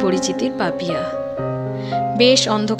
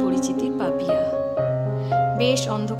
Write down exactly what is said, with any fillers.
পরিচিতির পাপিয়া। বেশ অন্ধকার